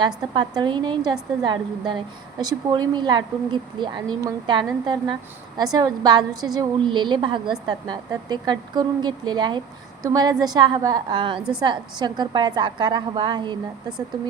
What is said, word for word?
जास्त पातळही नाही जास्त जाडसुद्धा नाही, अशी पोळी मी लाटून घेतली. आणि मग त्यानंतर ना असं बाजूचे जे उरलेले भाग असतात ना तर ते कट करून घेतलेले आहेत. तुम्हाला जशा हवा जसा शंकरपाळ्याचा आकार हवा आहे ना तसं तुम्ही